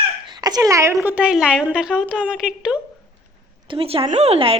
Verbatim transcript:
আচ্ছা লায়ন কোথায়? লায়ন দেখাও তো আমাকে একটু। তুমি জানো লায়ন